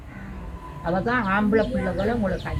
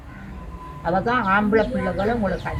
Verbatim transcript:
அவள் தான் ஆம்பளை பிள்ளைகளும் உங்களுக்கு